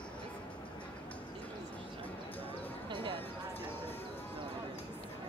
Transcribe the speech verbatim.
Ayan.